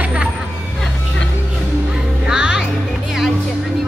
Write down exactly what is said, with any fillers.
Đấy, thế này ai chuyện là nhiều.